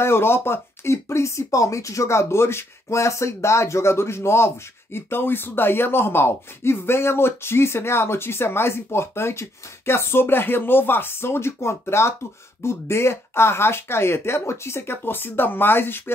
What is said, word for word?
da Europa e principalmente jogadores com essa idade, jogadores novos. Então isso daí é normal. E vem a notícia, né? A notícia mais importante, que é sobre a renovação de contrato do De Arrascaeta. É a notícia que a torcida mais espera.